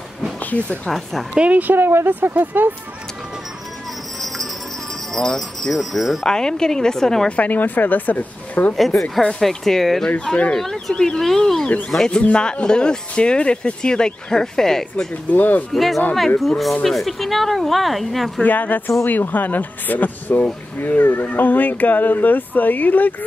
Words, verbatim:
She's a class act. Baby, should I wear this for Christmas? Oh, that's cute, dude. I am getting this one and we're finding one for Alyssa. It's perfect. It's perfect, dude. What did I say? I don't want it to be loose. It's not, it's loose, not loose, dude. It fits you like perfect. It's, it's like a glove. Put you guys want on, my dude. boobs to be right. sticking out or what? You know, yeah, that's what we want, Alyssa. That is so cute. Oh my, oh my god, god Alyssa, you look